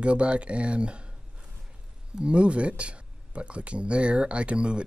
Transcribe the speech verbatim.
Go back and move it by clicking there. I can move it